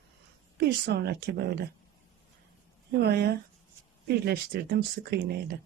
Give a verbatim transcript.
Bir sonraki böyle yuvaya birleştirdim sık iğneyle.